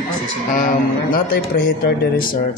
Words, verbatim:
Um, natay predator diri sir